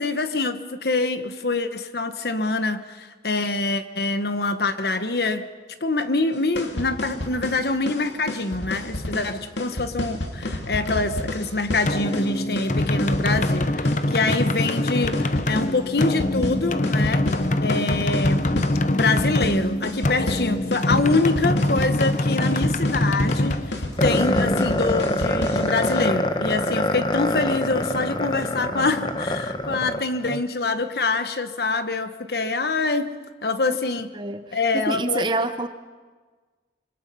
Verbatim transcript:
Inclusive, assim, eu fiquei, fui esse final de semana é, é, numa padaria, tipo, mi- mi- na, na verdade é um mini mercadinho, né? Eles fizeram tipo como se fosse um, é, aquelas, aqueles mercadinhos que a gente tem aí pequeno no Brasil, que aí vende é, um pouquinho de tudo, né? É, brasileiro, aqui pertinho. Foi a única coisa que na minha cidade tem, assim, do, de, de brasileiro. E assim, eu fiquei tão feliz, eu só de conversar com a, com a atendente lá do caixa, sabe? Eu fiquei, ai. Ela falou assim, É. é, Assim, ela isso, e falou, ela falou